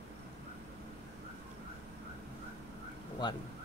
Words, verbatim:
one